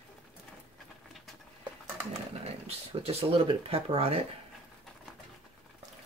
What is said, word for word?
And I'm just, with just a little bit of pepper on it.